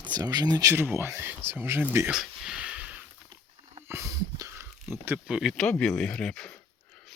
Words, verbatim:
Це вже не червоний, це вже білий. Ну, типу, і то білий гриб.